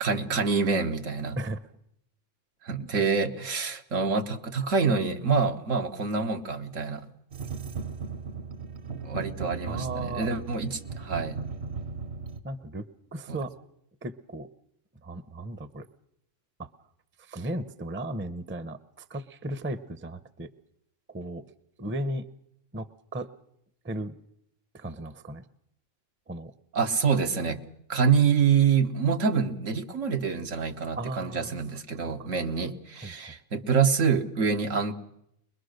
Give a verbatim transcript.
カニ、カニ弁みたいな。で、あまあ、た高いのに、まあまあまあこんなもんか、みたいな、割とありましたね。で、でも、もう一、はい。なんかルックスはそうです。結構、なん、なんだこれ。あ、そっか、麺つってもラーメンみたいな使ってるタイプじゃなくて、こう、上に乗っかってるって感じなんですかね。この、あ、そうですね。カニも多分練り込まれてるんじゃないかなって感じはああ、するんですけど、そっか。麺に。はいはい。で、プラス上にあん